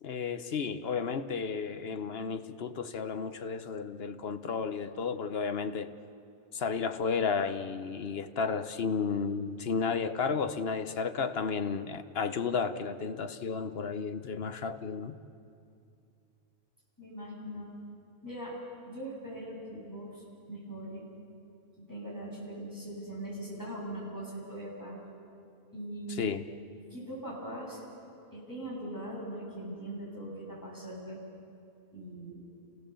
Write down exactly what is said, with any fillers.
Eh, sí, obviamente en, en el instituto se habla mucho de eso, del, del control y de todo, porque obviamente salir afuera y, y estar sin, sin nadie a cargo, sin nadie cerca, también eh, ayuda a que la tentación por ahí entre más rápido, ¿no? Me imagino. Mira, yo espero que vos mejore, que tengas la experiencia, que si necesitas alguna cosa, estoy acá. Y Sí, que tu papás estén a tu lado, ¿no? Que entienda todo lo que está pasando.